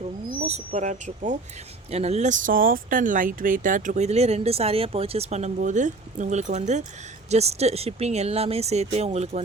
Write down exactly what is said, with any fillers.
ரொம்ப சூப்பராக இருக்கும். நல்ல சாஃப்ட் அண்ட் லைட் வெயிட்டாக இருக்கும். இதிலே ரெண்டு சாரியாக பர்ச்சேஸ் பண்ணும்போது உங்களுக்கு வந்து ஜஸ்ட்டு ஷிப்பிங் எல்லாமே சேர்த்தே உங்களுக்கு வந்து